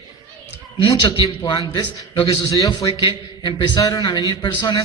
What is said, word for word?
Mucho tiempo antes, lo que sucedió fue que empezaron a venir personas